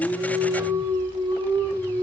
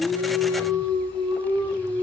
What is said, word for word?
(no speech)